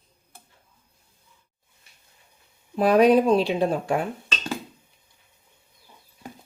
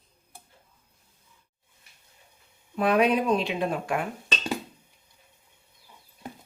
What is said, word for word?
മാവ് എങ്ങനെ പൊങ്ങിയിട്ടുണ്ടെന്ന് നോക്കാം.